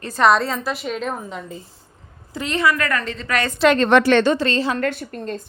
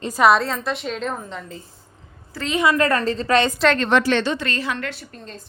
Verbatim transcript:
ఈ శారీ అంతా షేడే ఉందండి. త్రీ హండ్రెడ్ అండి, ఇది ప్రైస్ ట్యాగ్ ఇవ్వట్లేదు. Three hundred shipping